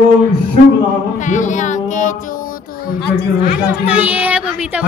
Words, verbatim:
शुभ लाभ। ये है बबीता।